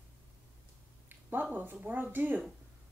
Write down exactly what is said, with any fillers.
What will the world do